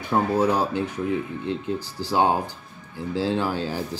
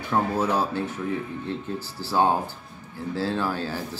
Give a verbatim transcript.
crumble it up, make sure you, it gets dissolved, and then I add the